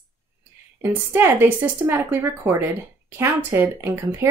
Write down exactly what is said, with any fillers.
Instead, they systematically recorded, counted, and compared